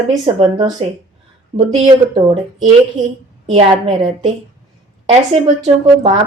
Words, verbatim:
सभी संबंधों से बुद्धि योग तोड़ एक ही याद में रहते। ऐसे बच्चों को बाप